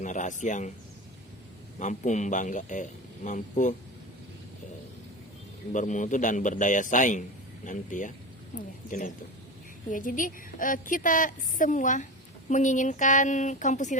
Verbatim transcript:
generasi yang mampu membangga, eh, mampu eh, bermutu dan berdaya saing nanti ya. Iya, itu. Ya, jadi eh, kita semua menginginkan kampus